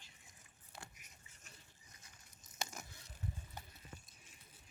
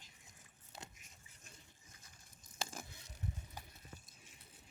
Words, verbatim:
(no speech)